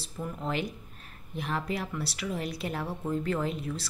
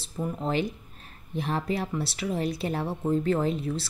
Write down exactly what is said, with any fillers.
Spoon oil. यहाँ पे आप मस्टर्ड ऑयल के अलावा कोई भी ऑयल यूज़